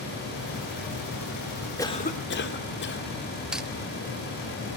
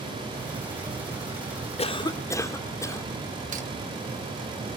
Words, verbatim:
(no speech)